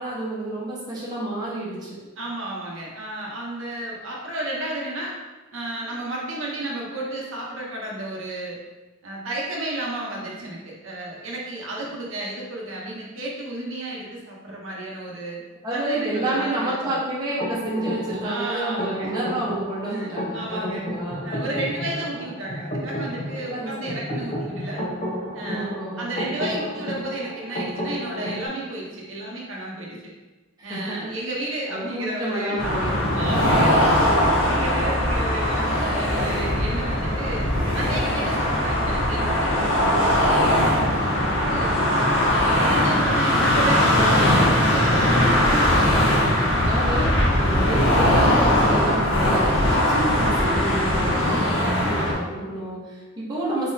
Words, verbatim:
அது உங்களுக்கு ரொம்ப ஸ்பெஷலா மாறிடுச்சு. ஆமா, ஆமாங்க. அ அந்த அப்புறம் ரெண்டாவது என்னன்னா, அ நம்ம மறுபடி மறுபடி நம்ம போட்டு சாப்பிடக்கூட அந்த ஒரு அ தயக்கமே இல்லாம வந்துருச்சு எனக்கு. அ எனக்கு அது குடுங்க, இது குடுங்க அப்படின்னு கேட்டு உரிமையா எடுத்து சாப்பிடுற மாரியான ஒரு அதாவது இது தன்மைகள் எல்லாமே கொஞ்சம் வந்துருச்சு. நமக்காகவே இவங்க செஞ்சு ஆ வச்சிருக்காங்கங்கிற ஒரு ஆமாங்க. உணர்வ அவங்க கொண்டு வந்துட்டாங்க. ஆமாங்க. கரெக்ட்டுங்களா? அ ஒரு ரெண்டு வாய் தான் ஊட்டி விட்டாங்க. அதுக்காக வந்துட்டு சரி, உட்கார்ந்து சரி. எனக்குன்னு ஊட்டி விடல. அ ஓஹோ! அந்த ரெண்டு வாய் ஊட்டி விடும்போது எனக்கு என்ன ஆயிடுச்சுன்னா, என்னோட எல்லாமே போயிருச்சு. எல்லாமே காணாம போயிடுச்சு. அ எங்க வீடு ஒரு அப்படிங்கிற கூச்சம் ஒரு எல்லாம் போயிடும். ஆமாங்க. நீங்க சொல்லக்கூடிய ஒரு எண்ணம் ஒரு எண்ணம் வந்துட்டு அங்க எனக்கு என்ன சாப்பிட பிடிக்கும்னா, கேசரி. கேசரி சாப்பிடணும் அப்படின்ட்டு அ இருந்த உடனே இருந்தபடி அ அதாவது ஒரு கல்யாணம் செய்றோம். ஒரு சின்ன சின்ன செலிப்ரேஷன். ஒரு பர்த்டே பார்ட்டி குடுக்கணும். இப்போ நம்ம